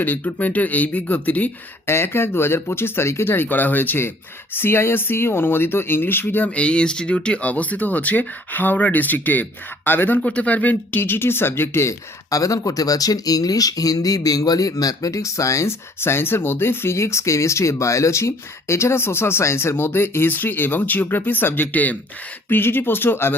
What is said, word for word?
রিক্রুটমেন্টের এই বিজ্ঞপ্তিটি এক এক দু হাজার পঁচিশ তারিখে জারি করা হয়েছে। সিআইএসসি অনুমোদিত ইংলিশ মিডিয়াম এই ইনস্টিটিউটটি অবস্থিত হচ্ছে হাওড়া ডিস্ট্রিক্টে। আবেদন করতে পারবেন টিজিটি সাবজেক্টে। আবেদন করতে পারছেন English, Hindi, Bengali, mathematics, science, সায়েন্সের মধ্যে ফিজিক্স, কেমিস্ট্রি, বায়োলজি, এছাড়া সোশ্যাল সায়েন্সের মধ্যে হিস্ট্রি এবং জিওগ্রাফি সাবজেক্টে। পিজিটি পোস্টেও